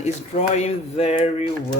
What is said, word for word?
It's drying very well.